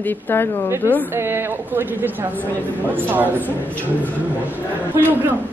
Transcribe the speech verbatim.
İptal oldu. Ve biz e, okula gelirken söyledim. Sağ olsun. Hologram.